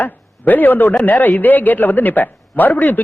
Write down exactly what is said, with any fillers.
வெளியே வந்த உடனே நேரா இதே கேட்ல வந்து நிப்பேன். மறுபடியும்